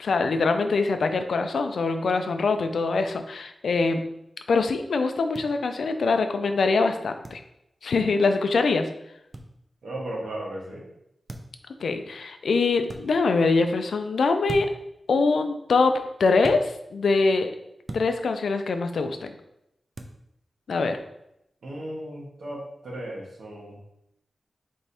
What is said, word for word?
O sea, literalmente dice ataque al corazón, sobre un corazón roto y todo eso. Eh, pero sí, me gusta mucho esa canción y te la recomendaría bastante. ¿Las escucharías? No, pero claro que sí. Ok. Y déjame ver, Jefferson, dame un top tres de tres canciones que más te gusten. A ver. Un top tres son...